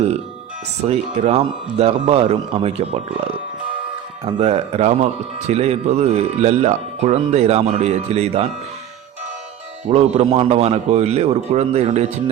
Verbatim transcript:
ஸ்ரீ ராம் தர்பாரும் அமைக்கப்பட்டுள்ளது. அந்த ராம சிலை என்பது லல்லா, குழந்தை ராமனுடைய சிலை தான். இவ்வளவு பிரம்மாண்டமான கோவிலில் ஒரு குழந்தையினுடைய சின்ன